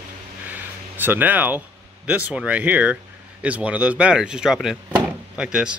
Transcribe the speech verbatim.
So now, this one right here is one of those batteries. Just drop it in like this.